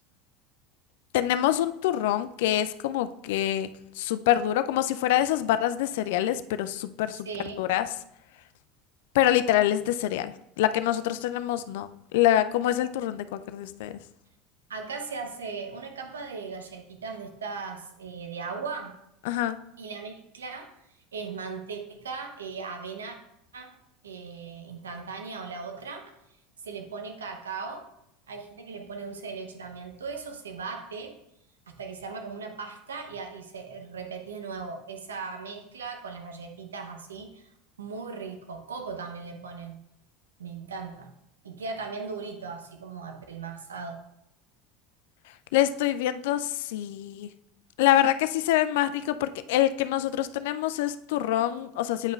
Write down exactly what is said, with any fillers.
Tenemos un turrón que es como que súper duro, como si fuera de esas barras de cereales, pero súper, súper Sí. duras. Pero literal es de cereal. La que nosotros tenemos, no. La, ¿cómo es el turrón de cualquier de ustedes? Acá se hace una capa de galletitas de estas eh, de agua Ajá. y la mezcla es manteca, eh, avena eh, instantánea o la otra. Se le pone cacao. Hay gente que le pone dulce de leche también. Todo eso se bate hasta que se arma como una pasta y, a- y se repite de nuevo esa mezcla con las galletitas así. Muy rico. Coco también le ponen. Me encanta. Y queda también durito, así como aprelmazado. Le estoy viendo, sí. La verdad que sí se ve más rico porque el que nosotros tenemos es turrón, o sea, si lo